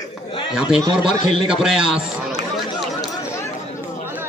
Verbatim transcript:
यहाँ पे एक और बार खेलने का प्रयास।